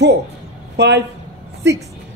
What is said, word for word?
four, five, six,